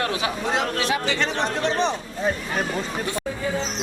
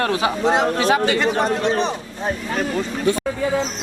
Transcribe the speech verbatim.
হিসাব দেখে বসতে পারবো।